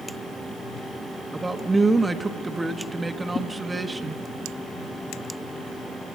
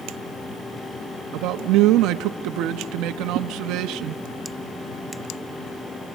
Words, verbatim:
About noon, I took the bridge to make an observation.